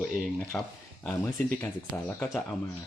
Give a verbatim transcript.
ตัวเองนะครับเมื่อสิ้นปีการศึกษาแล้วก็จะเอามา